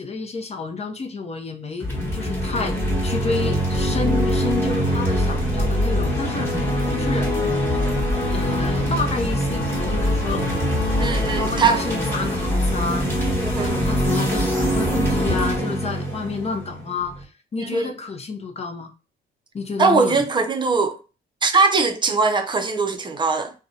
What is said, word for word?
的一些小文章，具体我也没就是太去追深深究他的小文章的内容，但是就是呃大概意思就是说，嗯嗯，他是男孩子啊，他从来都不会问题啊，就是在外面乱搞啊，你觉得可信度高吗？你觉得？但我觉得可信度，他这个情况下可信度是挺高的。